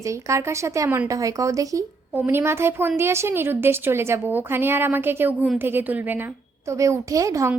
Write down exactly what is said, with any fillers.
যাই। কার কার সাথে এমনটা হয় কও দেখি? অমনি মাথায় ফোন দিয়ে এসে নিরুদ্দেশ চলে যাব, ওখানে আর আমাকে কেউ ঘুম থেকে তুলবে না। তবে উঠে ঢং